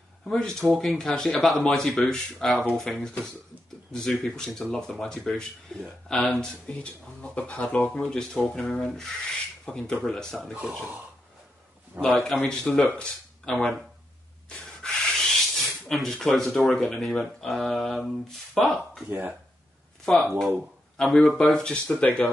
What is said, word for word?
And we were just talking casually about the Mighty Boosh, out of all things, because the zoo people seem to love the Mighty Boosh. Yeah. And he just unlocked the padlock, and we were just talking, and we went, shh, fucking gorilla sat in the kitchen. Right. Like, and we just looked and went, shh, and just closed the door again, and he went, um, fuck. Yeah. Fuck. Whoa. And we were both just stood there going,